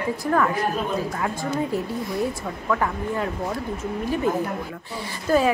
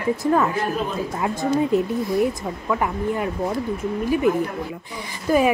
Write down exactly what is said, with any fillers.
ছিল আসবে, তার জন্য রেডি হয়ে ঝটপট আমি আর বর দুজন মিলে বেরিয়ে পড়লাম। তো